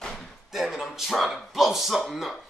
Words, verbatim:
Damn it, I'm trying to blow something up.